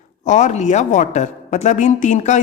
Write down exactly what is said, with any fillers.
और लिया वाटर, मतलब इन तीन का